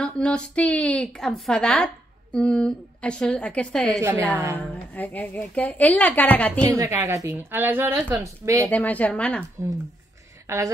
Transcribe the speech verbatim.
No, no estic enfadat. Això, aquesta és, és la... la... És la cara que tinc. És la cara que tinc. Aleshores, doncs, bé... La teva germana. Mm. Aleshores,